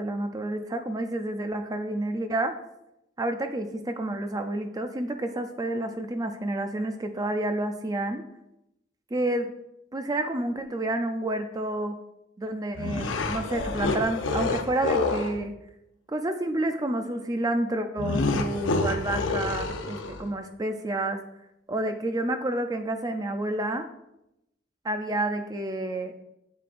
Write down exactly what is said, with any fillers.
la naturaleza, como dices, desde la jardinería. Ahorita que dijiste como los abuelitos, siento que esas fueron las últimas generaciones que todavía lo hacían, que pues era común que tuvieran un huerto donde, no sé, plantaran, aunque fuera de que cosas simples como su cilantro, su albahaca, este, como especias, o de que yo me acuerdo que en casa de mi abuela había de que